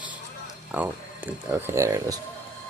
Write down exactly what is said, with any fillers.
I don't think, okay, there it is.